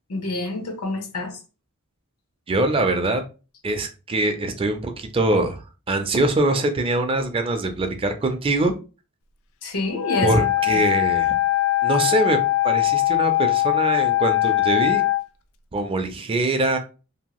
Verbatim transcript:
Bien, ¿tú cómo estás? Yo, la verdad, es que estoy un poquito ansioso, no sé, tenía unas ganas de platicar contigo Sí, y eso. porque, no sé, me pareciste una persona en cuanto te vi como ligera,